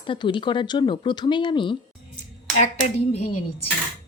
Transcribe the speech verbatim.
তা তৈরি করার জন্য প্রথমেই আমি একটা ডিম ভেঙে নিচ্ছি।